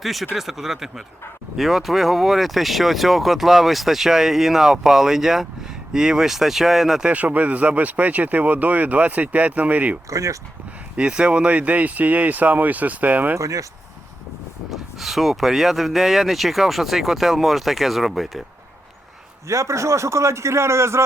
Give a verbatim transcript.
тисяча триста квадратних метрів. І от ви говорите, що цього котла вистачає і на опалення, і вистачає на те, щоб забезпечити водою двадцять п'ять номерів. Звісно. І це воно йде із цієї самої системи? Звісно. Супер. Я, я не чекав, що цей котел може таке зробити. Я прийшов, що коли тільки глянув, я зразу